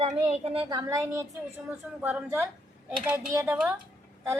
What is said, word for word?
আমি এখানে গামলায় নিয়েছি উষুম উষুম গরম জল, এটাই দিয়ে দেবো। তাহলে